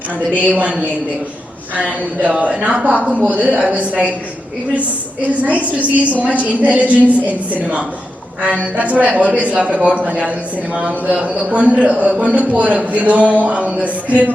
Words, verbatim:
அந்த டே ஒன்லேருந்து. And uh, நான் பார்க்கும்போது I was like, it was it was nice to see so much intelligence in cinema, and that's what I always loved about Malayalam cinema. அவங்க அவங்க கொண்டு கொண்டு போற விதம், அவங்க ஸ்கிரிப்ட்